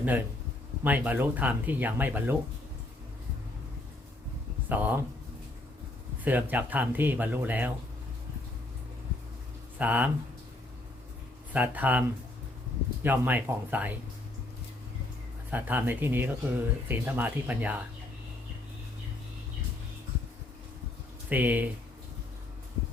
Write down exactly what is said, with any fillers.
หนึ่งไม่บรรลุธรรมที่ยังไม่บรรลุสองเสื่อมจากธรรมที่บรรลุแล้วสามสัตธรรมย่อมไม่ผ่องใสสัตธรรมในที่นี้ก็คือศีลสมาธิปัญญาสี่